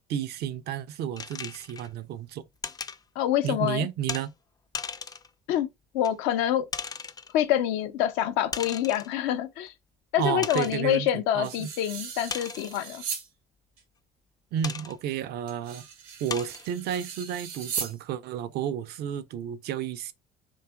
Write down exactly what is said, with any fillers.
低薪，但是我自己喜欢的工作。哦，为什你么诶？你你呢？我可能会跟你的想法不一样，但是为哦，什么可以可以，你会选没问题。择低哦，薪但是喜欢呢？嗯，OK，呃，我现在是在读本科，然后过后我是读教育系。